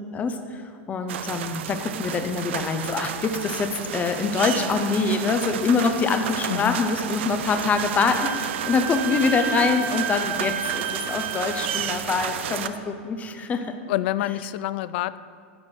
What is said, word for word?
ist und, ähm, da gucken wir dann immer wieder rein, so: „Ach, gibt's das jetzt, äh, in Deutsch? Oh ne, ne, so immer noch die alten Sprachen, müssen noch mal 'n paar Tage warten.“ Und dann gucken wir wieder rein und dann jetzt ist es auf Deutsch, wunderbar, jetzt können wir's gucken. Und wenn man nicht so lange wart